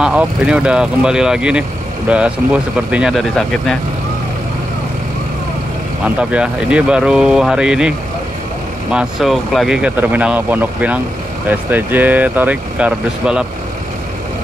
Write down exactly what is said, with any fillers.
Maaf, ini udah kembali lagi nih, udah sembuh sepertinya dari sakitnya. Mantap ya, ini baru hari ini masuk lagi ke terminal Pondok Pinang, S T J Torik Kardus Balap.